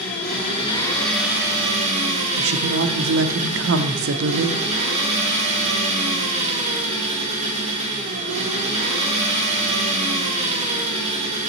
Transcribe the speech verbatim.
You should not have let him come, said Lily.